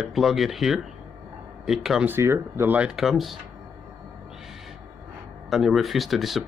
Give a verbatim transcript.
I plug it here, it comes here, the light comes, and it refuses to disappear.